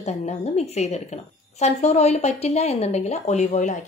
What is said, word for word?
തന്നെ ഒന്ന് മിക്സ് ചെയ്തെടുക്കണം. സൺഫ്ലവർ ഓയിൽ പറ്റില്ല എന്നുണ്ടെങ്കിൽ ഒലീവ് ഓയിൽ ആക്കി